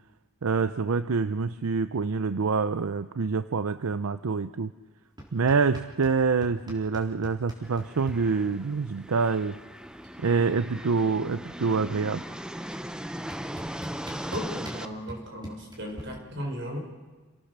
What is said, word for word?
Euh, c'est vrai que je me suis cogné le doigt euh, plusieurs fois avec un marteau et tout. Mais c'était c'est la, la satisfaction du, du résultat est, est- est plutôt, est plutôt agréable. Ah, donc, euh, c'était le cas. Tant mieux.